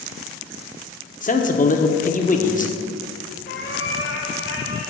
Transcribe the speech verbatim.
Sensible little piggy wiggies.